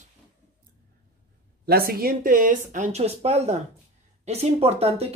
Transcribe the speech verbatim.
La siguiente es ancho espalda. Es importante que